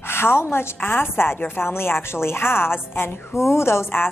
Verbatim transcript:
how much asset your family actually has and who those assets